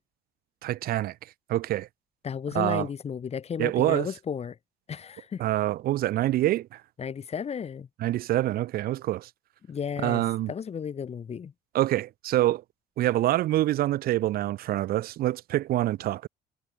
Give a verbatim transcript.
Titanic. Okay. That was a uh, nineties movie that came out the year I was born. uh, what was that? ninety-eight? ninety-seven. ninety-seven. Okay, I was close. Yes, um, that was a really good movie. Okay, so we have a lot of movies on the table now in front of us. Let's pick one and talk